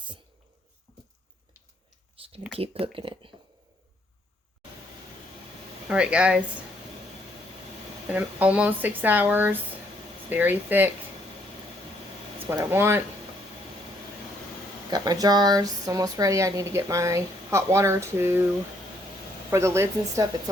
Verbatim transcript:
Just gonna keep cooking it. All right, guys. Been almost six hours. It's very thick. That's what I want. Got my jars. It's almost ready. I need to get my hot water to for the lids and stuff. It's